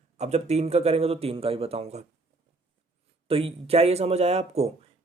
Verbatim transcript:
अब जब तीन का करेंगे तो तीन का भी बताऊंगा। तो क्या ये समझ आया आपको